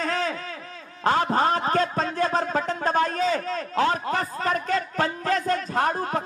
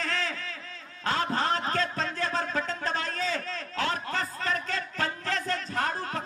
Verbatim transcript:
आप हाथ के पंजे पर बटन दबाइए और कस करके पंजे से झाड़ू